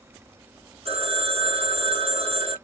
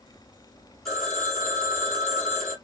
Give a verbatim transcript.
(no speech)